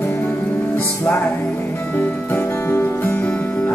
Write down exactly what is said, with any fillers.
slide.